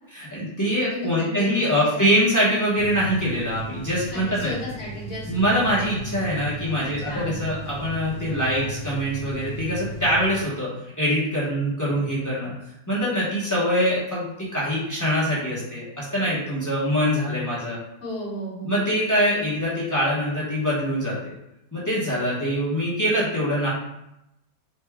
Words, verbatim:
ते कोणत्याही अ, फेमसाठी वगैरे नाही केलेलं आम्ही. जस्ट अच्छा, म्हणतात ना, स्वतःसाठी जस्ट मला माझी इच्छा आहे ना, की माझे आता अच्छा. कसं आपण अ, ते लाइक्स, कमेंट्स वगैरे ते कसं त्यावेळेस होतं एडिट करून करून हे करणं. म्हणतात ना, ती सवय फक्त ती काही क्षणासाठी असते. असतं ना, एक तुमचं मन झालंय माझं. हो, हो, हो. मग ते काय एकदा ती काळानंतर ती बदलून जाते. मग तेच झालं ते मी केलं तेवढं